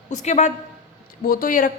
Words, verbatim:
उसके बाद वो तो ये रख